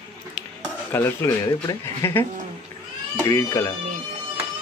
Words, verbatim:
Colourful కదా ఇప్పుడే green colour.